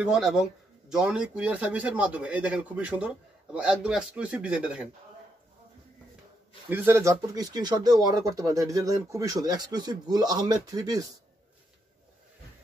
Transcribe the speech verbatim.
এবং journey courier সার্ভিসের মাধ্যমে এই দেখেন খুবই সুন্দর এবং একদম এক্সক্লুসিভ ডিজাইনটা দেখেন। নিতে চাইলে ঝটপট স্ক্রিনশট দিয়ে অর্ডার করতে পারেন। ডিজাইন দেখেন খুবই সুন্দর, এক্সক্লুসিভ গুল আহমেদ থ্রি পিস।